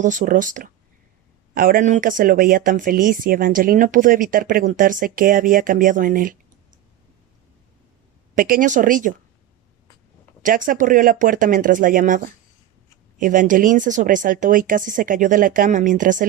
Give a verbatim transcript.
todo su rostro. Ahora nunca se lo veía tan feliz y Evangeline no pudo evitar preguntarse qué había cambiado en él. «Pequeño zorrillo». Jack aporreó la puerta mientras la llamaba. Evangeline se sobresaltó y casi se cayó de la cama mientras él